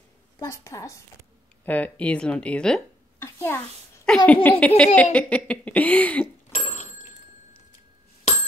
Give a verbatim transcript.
Was passt? Äh, Esel und Esel. Ach ja, das hab ich nicht gesehen.